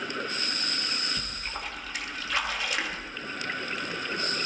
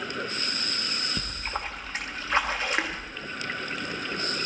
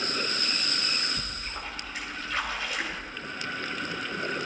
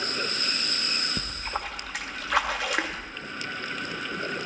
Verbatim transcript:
(no speech)